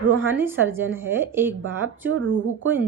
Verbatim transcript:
रूहानी सर्जन है एक बाप जो रूह को